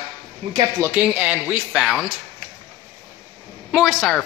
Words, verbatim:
We kept looking and we found more styrofoam.